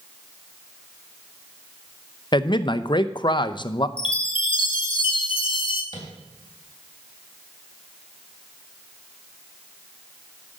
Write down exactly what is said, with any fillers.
At midnight, great cries and lo-